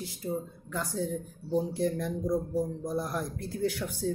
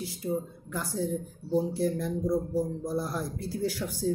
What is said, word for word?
বিশিষ্ট গাছের বনকে ম্যানগ্রোভ বন বলা হয়। পৃথিবীর সবচেয়ে